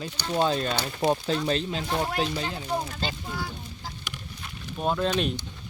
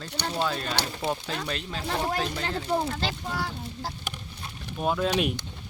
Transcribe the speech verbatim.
lấy xoay à, phọp tây mấy men phọp tây mấy này phọp phọp đây nỉ